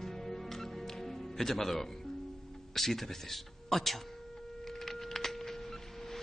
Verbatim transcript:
He llamado siete veces. Ocho.